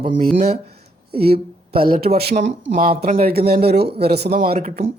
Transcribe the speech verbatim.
അപ്പം മീനിന് ഈ പല്ലറ്റ് ഭക്ഷണം മാത്രം കഴിക്കുന്നതിൻ്റെ ഒരു വിരസത മാറി കിട്ടും.